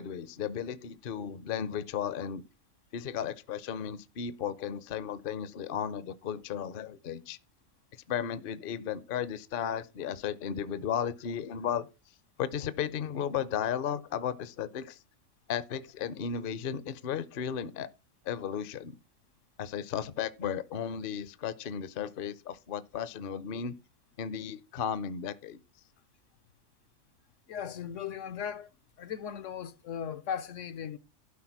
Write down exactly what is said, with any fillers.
ways. The ability to blend virtual and physical expression means people can simultaneously honor the cultural heritage, experiment with avant-garde styles, they assert individuality, and while participating in global dialogue about aesthetics, ethics, and innovation, it's very thrilling e- evolution. As I suspect, we're only scratching the surface of what fashion will mean in the coming decades. Yes, and building on that, I think one of the most uh, fascinating